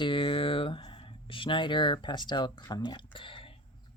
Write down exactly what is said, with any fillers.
to Schneider Pastel Cognac.